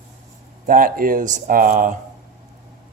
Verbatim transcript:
That is uh,